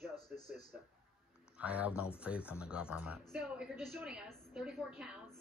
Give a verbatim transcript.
justice system. I have no faith in the government. So if you're just joining us, thirty-four counts